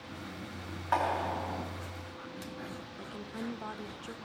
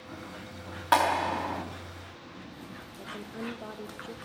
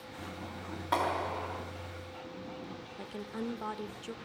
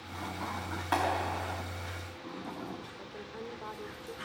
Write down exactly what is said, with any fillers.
Takal unbodied